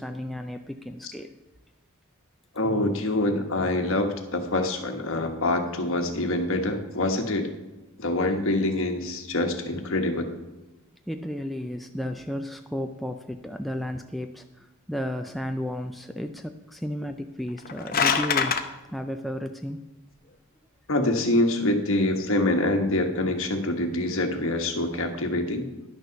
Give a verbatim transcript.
Stunning and epic in scale. Oh, Dune, I loved the first one. Uh, part two was even better, wasn't it? The world building is just incredible. It really is. The sheer scope of it, the landscapes, the sandworms, it's a cinematic feast. Uh, did you have a favorite scene? Uh, the scenes with the women and their connection to the desert were so captivating.